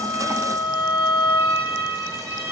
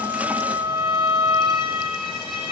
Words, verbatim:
(no speech)